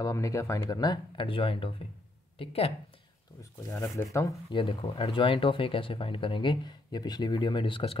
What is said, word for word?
अब हमने क्या फाइंड करना है, एडजॉइंट ऑफ ए। ठीक है, तो इसको यहाँ रख लेता हूँ। ये देखो एडजॉइंट ऑफ ए कैसे फाइंड करेंगे, ये पिछली वीडियो में डिस्कस